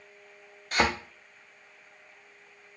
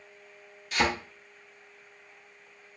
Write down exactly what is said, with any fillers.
(no speech)